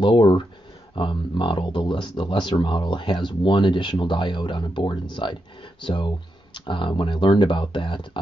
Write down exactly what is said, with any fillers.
lower um, model, the, less, the lesser model, has one additional diode on a board inside. So uh, when I learned about that,